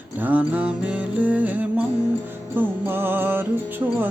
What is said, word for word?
ডানা মেলে মন তোমার ছোঁয়া